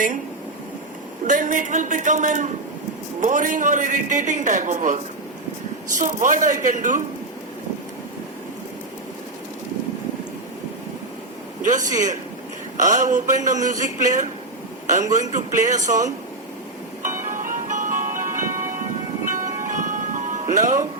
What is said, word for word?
then it will become an boring or irritating type of work. So what I can do, just here, I have opened a music player. I am going to play a song. Now